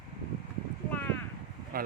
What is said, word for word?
ลา